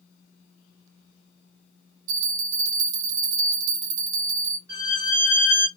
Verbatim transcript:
(no speech)